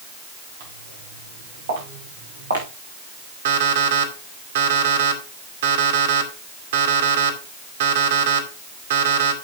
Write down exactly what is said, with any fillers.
(no speech)